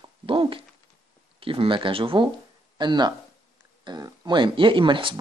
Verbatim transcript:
دونك كيف ما كنشوفوا ان المهم يا اما نحسبوا